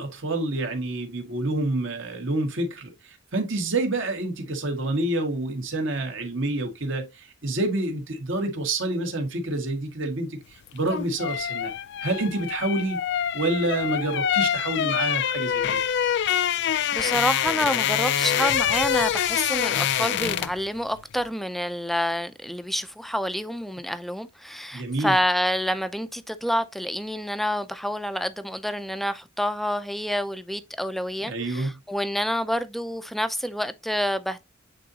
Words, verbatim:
أطفال يعني بيبقوا لهم لهم فكر، فأنتِ إزاي بقى أنتِ كصيدلانية وإنسانة علمية وكده، إزاي ب بتقدري توصّلي مثلًا فكرة زي دي كده لبنتِك برغم صغر سنها؟ هل أنتِ بتحاولي والّا ما جربتيش تحاولي معاها في حاجة زي كده؟ بصراحة أنا ما جرّبتش أحاول معاه، أنا باحس إن الأطفال بيتعلّموا أكتر من ال اللي بيشوفوه حواليهم ومن أهلهم، جميل، فلمّا بنتي تطلع تلاقيني إن أنا باحاول على قد ما أقدر إن أنا أحطّها هي والبيت أولوية، أيوه، وإن أنا برضه في نفس الوقت باهت